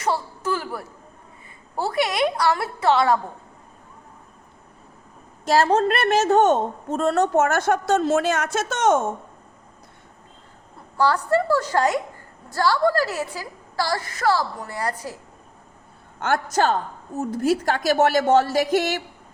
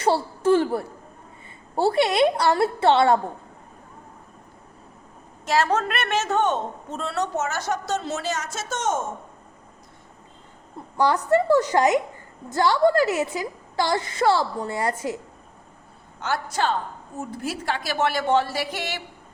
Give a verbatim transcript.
তুলবই, ওকে আমি তাড়াবো। কেমন রে মেঘো, পুরনো পড়া সব তোর মনে আছে তো? মাস্টার মশাই যা বলে দিয়েছেন তার সব মনে আছে। আচ্ছা, উদ্ভিদ কাকে বলে বল দেখি।